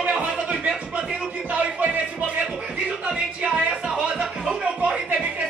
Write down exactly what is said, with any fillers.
Minha rosa dos ventos plantei no quintal e foi nesse momento que juntamente a essa rosa o meu corre teve que